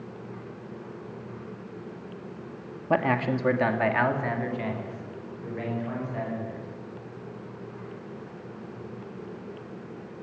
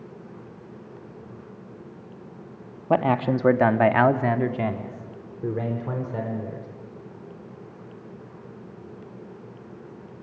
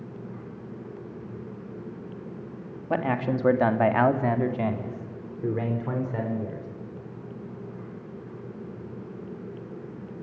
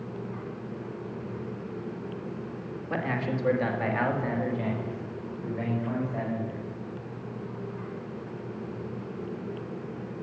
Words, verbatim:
What actions were done by Alexander Jennings, who reigned twenty-seven years?